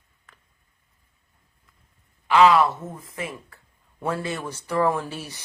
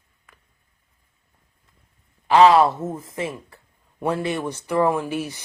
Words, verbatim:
all who think when they was throwing these